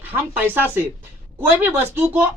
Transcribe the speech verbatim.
हम पैसा से कोई भी वस्तु को